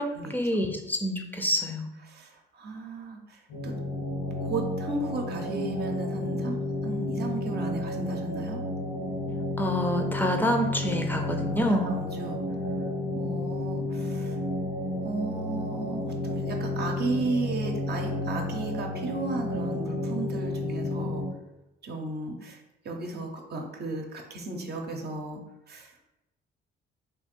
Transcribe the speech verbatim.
게 있었으면 좋겠어요. 아 또 곧 한국을 가시면은 한 삼 한 이삼 개월 안에 가신다 하셨나요? 어 다다음 주에 가거든요. 다다음 주. 어. 어 어떻게 약간 아기의 아이 아기가 필요한 그런 물품들 중에서 좀 여기서 그 어 그 가 계신 지역에서